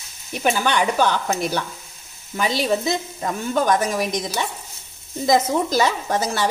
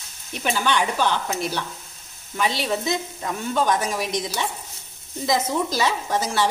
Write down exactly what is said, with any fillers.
இப்போ நம்ம அடுப்பை ஆஃப் பண்ணிடலாம். மல்லி வந்து ரொம்ப வதங்க வேண்டியதில்லை, இந்த சூட்டில் வதங்கினாவே